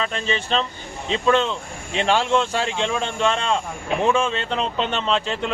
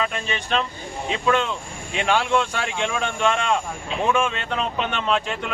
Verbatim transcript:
పోరాటం చేసినాం. ఇప్పుడు ఈ నాలుగోసారి గెలవడం ద్వారా మూడో వేతన ఒప్పందం మా చేతుల్లో